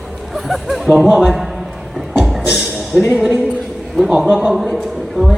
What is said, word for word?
บอกพ่อไหมวันนี้วันนี้มึงออกนอกกล้องวันนี้